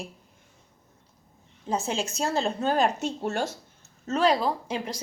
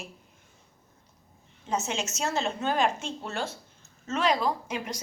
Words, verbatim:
la selección de los nueve artículos. Luego, en